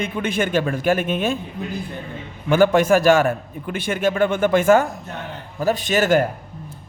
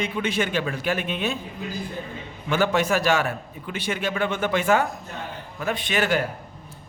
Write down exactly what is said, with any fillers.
Equity share capital क्या लिखेंगे, मतलब पैसा जा रहा है। इक्विटी शेयर कैपिटल मतलब पैसा मतलब शेयर गया,